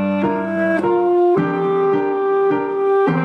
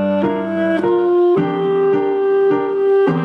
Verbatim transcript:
(no speech)